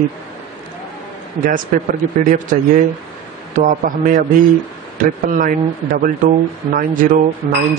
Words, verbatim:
gas paper की PDF चाहिए तो आप हमें अभी triple nine double two nine zero nine